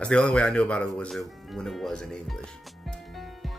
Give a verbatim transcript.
That's the only way I knew about it was it when it was in English.